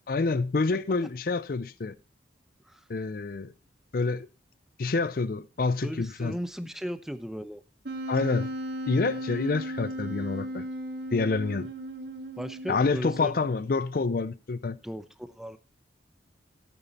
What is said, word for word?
Aynen böcek mö şey atıyordu işte. Ee, böyle bir şey atıyordu. Balçık Böyle bir gibi falan. sıvımsı bir şey atıyordu böyle. Aynen. İğrenç ya. İğrenç bir karakterdi genel olarak bence. Diğerlerinin yanında. Başka? Ya, alev Böyle topu sev- atan var. Dört kol var. Bir sürü karakter. Doğru, doğru var.